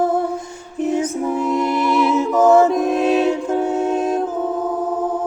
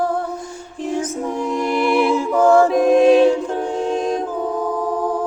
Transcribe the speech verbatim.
із них обійти.